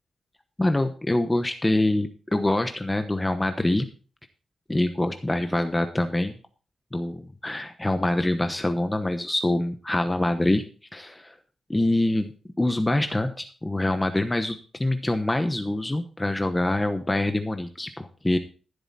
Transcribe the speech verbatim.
Mano, eu gostei, eu gosto, né, do Real Madrid e gosto da rivalidade também do Real Madrid e Barcelona, mas eu sou um Rala Madrid e uso bastante o Real Madrid, mas o time que eu mais uso para jogar é o Bayern de Munique, porque